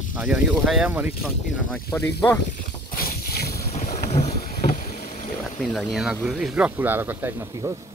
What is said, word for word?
Nagyon jó helyen van, itt van kint a nagy padikba. Jó, hát mindannyian is gratulálok a tegnapihoz.